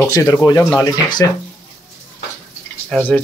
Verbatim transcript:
इधर को हो जाओ, नाली ठीक से ऐसे